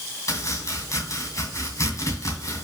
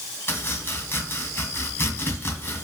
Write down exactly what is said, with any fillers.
(no speech)